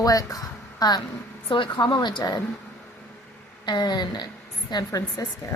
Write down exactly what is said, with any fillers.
what um, so what Kamala did in San Francisco